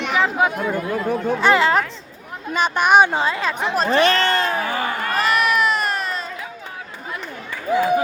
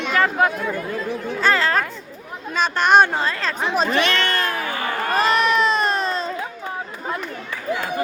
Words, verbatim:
পঞ্চাশ বছর না তাও নয় একশো পঞ্চাশ